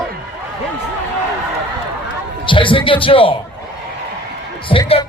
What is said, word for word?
잘생겼죠? 생각